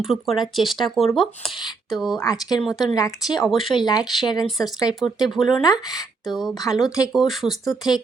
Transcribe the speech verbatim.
Improve করার চেষ্টা করব। তো আজকের মতন রাখছি। অবশ্যই লাইক শেয়ার অ্যান্ড সাবস্ক্রাইব করতে ভুলো না। তো ভালো থেকো, সুস্থ থেকো।